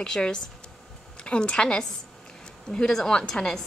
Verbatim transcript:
pictures. And tennis. And who doesn't want tennis?